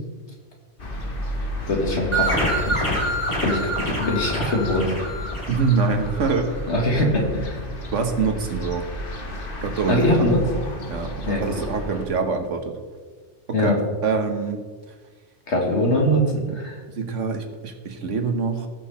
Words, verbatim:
Würde es schon passen. Bin ich, bin ich Apfelbrot? Nein. Okay. Du hast einen Nutzen, so. Also, ah, ich habe einen Nutzen? Ja, ja. Das ist auch, damit ja beantwortet. Okay. Ja. Ähm, Kaffee ohne Nutzen. Sika, ich, ich, ich lebe noch.